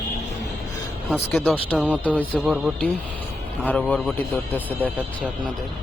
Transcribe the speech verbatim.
আজকে দশটার মতো হয়েছে বরবটি, আরো বরবটি ধরতেছে, দেখাচ্ছি আপনাদের।